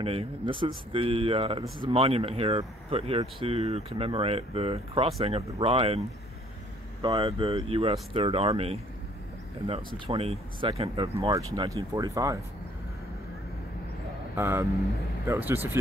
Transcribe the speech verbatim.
This is the uh, this is a monument here put here to commemorate the crossing of the Rhine by the U S Third Army, and that was the twenty-second of March nineteen forty-five. Um, that was just a few